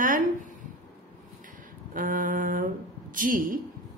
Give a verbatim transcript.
and uh, G